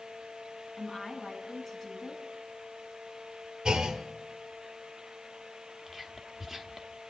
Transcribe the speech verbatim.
Am I likely to do this?